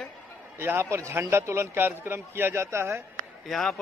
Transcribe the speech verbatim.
यहाँ पर झंडा तोलन कार्यक्रम किया जाता है। यहाँ पर